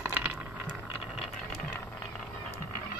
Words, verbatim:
(no speech)